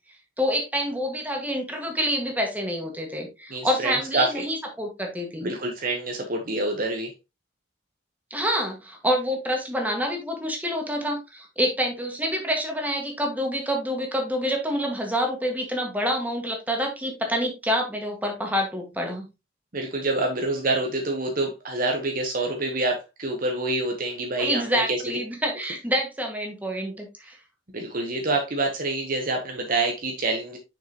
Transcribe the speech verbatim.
तो एक टाइम वो भी था कि इंटरव्यू के लिए भी पैसे नहीं होते थे मीन्स और फ्रेंड्स फैमिली काफ़ी नहीं सपोर्ट करती थी। बिल्कुल फ्रेंड ने सपोर्ट दिया उधर भी। हाँ, और वो ट्रस्ट बनाना भी बहुत मुश्किल होता था। एक टाइम पे उसने भी प्रेशर बनाया कि कब दोगे, कब दोगे, कब दोगे? जब तो मतलब हज़ार रुपए भी इतना बड़ा अमाउंट लगता था कि पता नहीं क्या मेरे ऊपर पहाड़ टूट पड़ा। बिल्कुल, जब आप बेरोज़गार होते हो तो वो तो हज़ार रुपए क्या सौ रुपए भी आपके ऊपर वो ही होते हैं कि भाई हमें कैसे। Exactly that's a main point. बिल्कुल, ये तो आपकी बात सही है। जैसे आपने बताया कि चैलेंज